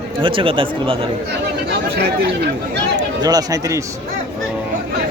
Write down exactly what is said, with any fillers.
হচ্ছে কত আজকের বাজারে? জোড়া সাঁত্রিশ।